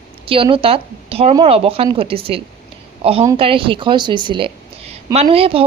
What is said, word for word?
কিয়নো তাত ধৰ্মৰ অৱসান ঘটিছিল, অহংকাৰে শিখৰ চুইছিলে। মানুহে